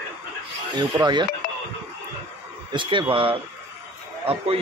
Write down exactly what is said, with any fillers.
ये ऊपर आ गया। इसके बाद आपको